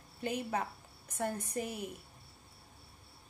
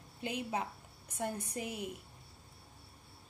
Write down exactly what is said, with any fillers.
Playback Sensei.